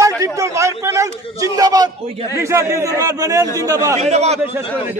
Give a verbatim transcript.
ডিপজল ভাইয়ের প্যানেল জিন্দাবাদ। জিন্দাবাদ।